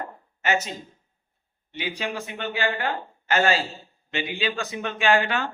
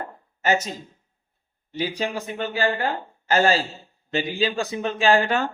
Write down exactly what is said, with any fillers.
H. Lithium का symbol क्या है बेटा? L I. बेरिलियम का सिंबल क्या है बेटा?